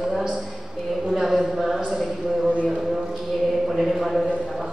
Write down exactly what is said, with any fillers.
Eh, una vez más, el equipo de gobierno quiere poner en valor el trabajo